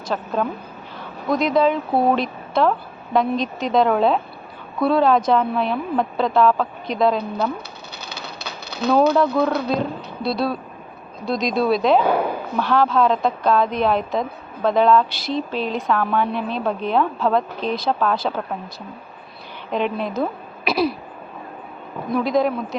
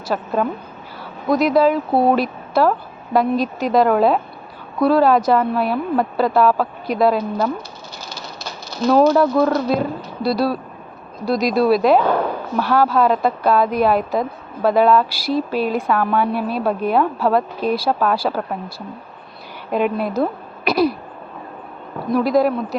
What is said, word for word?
ಚಕ್ರಂ ಪುದಿದಳ್ ಕೂಡಿತ್ತ ಡಂಗಿತ್ತಿದರೊಳೆ ಕುರು ರಾಜಾನ್ವಯಂ ಮತ್ಪ್ರತಾಪಕ್ಕಿದರೆಂದಂ ನೋಡಗುರ್ವಿರ್ ದುದು ದುದಿದುವಿದೆ ಮಹಾಭಾರತಕ್ಕಾದಿಯಾಯ್ತದ್ ಬದಲಾಕ್ಷಿ ಪೇಳಿ ಸಾಮಾನ್ಯಮೇ ಬಗೆಯ ಭವತ್ಕೇಶ ಪಾಶ ಪ್ರಪಂಚಂ. ಎರಡನೇದು ನುಡಿದರೆ ಮುತ್ತಿನ